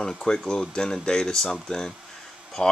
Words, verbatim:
on a quick little dinner date or something.